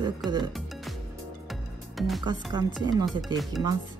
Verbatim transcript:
くるくる動かす感じでのせていきます。